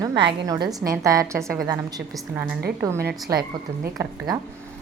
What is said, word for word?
Maggi noodles నేను తయారు చేసే విధానం చూపిస్తున్నానండి. టూ మినిట్స్లో అయిపోతుంది కరెక్ట్గా.